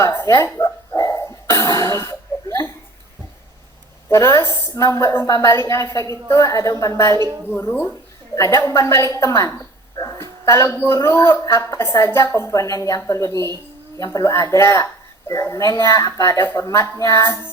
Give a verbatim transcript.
ya. Terus membuat umpan balik yang efektif itu ada umpan balik guru, ada umpan balik teman. Kalau guru, apa saja komponen yang perlu di yang perlu ada, dokumennya, apa ada formatnya,